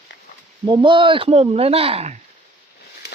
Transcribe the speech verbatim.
มุมเอ้ยขมุมเลยนะ